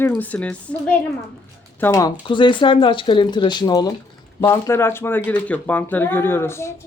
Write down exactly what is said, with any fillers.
misiniz? Bu benim ama. Tamam. Kuzey sen de aç kalem tıraşını oğlum. Bantları açmana gerek yok. Bantları ya, görüyoruz.